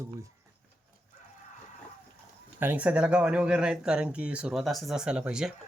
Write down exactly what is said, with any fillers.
आणि सध्याला गव्हाणे वगैरे नाहीत, कारण की सुरुवात असंच असायला पाहिजे.